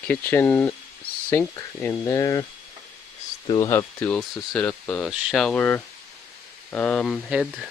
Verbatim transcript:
kitchen sink in there. Still have to also set up a shower um, head